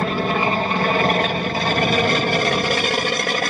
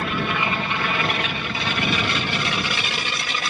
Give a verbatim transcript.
(no speech)